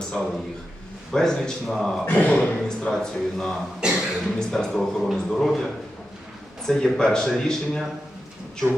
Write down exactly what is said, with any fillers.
Писали їх безліч на обладміністрацію, на Міністерство охорони здоров'я. Це є перше рішення. Чого